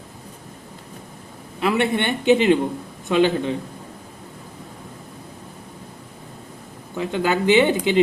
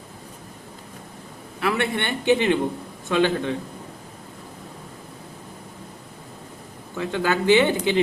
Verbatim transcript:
আমরা এখানে কেটে নেব সরলরেখাটা কয়েকটা দাগ দিয়ে কেটে